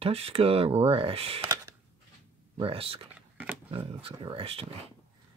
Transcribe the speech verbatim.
Tushka Rash. Rask. That looks like a rash to me.